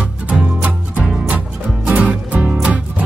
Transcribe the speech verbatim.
(no speech)